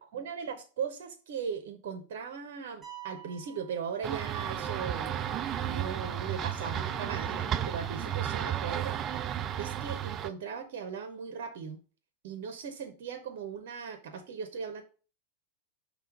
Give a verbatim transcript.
Una de las cosas que encontraba al principio, pero ahora ya eso no me pasa tan a menudo, pero al principio sí, ahora es que encontraba que hablaban muy rápido y no se sentía como una, capaz que yo estoy hablando